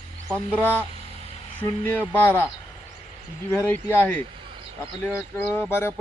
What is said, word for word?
पंधरा शून्य बारा जी व्हरायटी आहे आपल्याकडं बऱ्यापैकी